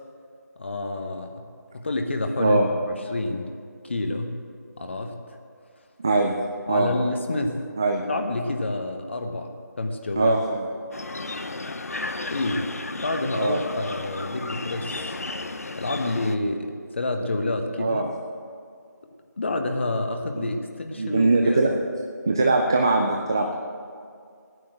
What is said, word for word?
آه حط لي كذا حول اه عشرين كيلو، عرفت؟ هاي على اه السميث هاي لعب لي كذا أربع خمس جولات. اه إيه بعدها أروح آه، ليج فريش ألعب لي ثلاث جولات كذا، اه بعدها أخذ لي اكستنشن وكذا. بت- بتلعب كم عدد بتلعب؟